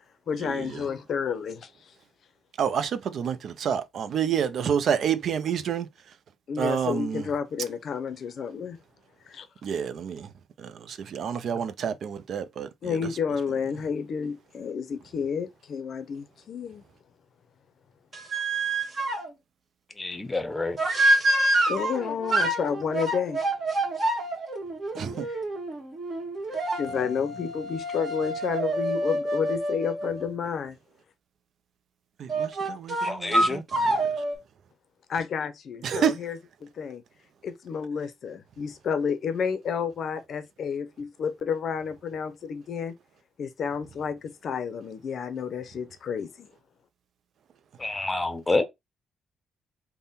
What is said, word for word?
which I enjoy thoroughly. Oh, I should put the link to the top. Um, but yeah, so it's at eight p.m. Eastern. Yeah, um, so you can drop it in the comments or something. Yeah, let me uh, see if you. I don't know if y'all want to tap in with that, but yeah, how you doing, Lynn? How you doing? Is it Kid? K Y D Kid. Yeah, you got it right. Oh, I try one a day. Because I know people be struggling trying to read what, what it say up under mine. Wait, what's that? Malaysia? I got you. So here's the thing. It's Melissa. You spell it M A L Y S A. If you flip it around and pronounce it again, it sounds like asylum. And yeah, I know that shit's crazy. Well, what?